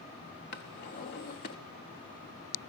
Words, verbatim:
(no speech)